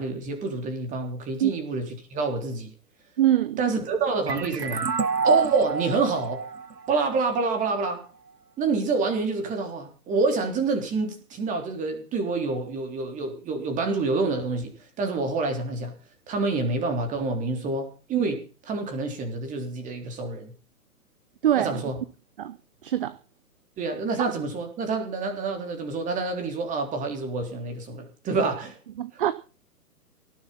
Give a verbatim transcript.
有一些不足的地方，我可以进一步的去提高我自己。嗯，但是得到的反馈是什么？哦，你很好，巴拉巴拉巴拉巴拉巴拉。那你这完全就是客套话。我想真正听听到这个对我有有有有有有帮助有用的东西，但是我后来想了想，他们也没办法跟我明说，因为他们可能选择的就是自己的一个熟人。对，他怎么说？是的。对呀、啊，那他怎么说？那他那那那那怎么说？那他跟你说啊，不好意思，我选了一个熟人，对吧？